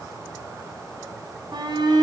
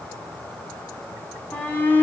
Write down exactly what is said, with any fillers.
(no speech)